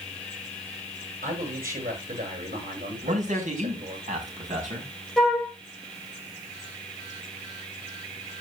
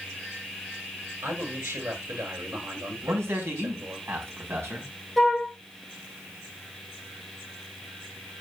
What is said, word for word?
I believe she left the diary behind on... What is there to eat? asked the professor.